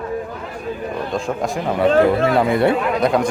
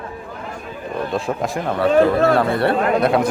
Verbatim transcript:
তো দর্শক আসেন আমরা একটু নিলামে যাই দেখানো